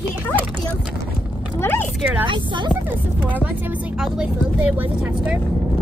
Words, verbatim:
How it feels. What I scared us. I saw this at the Sephora once. It was like all the way filled, but it was a tester.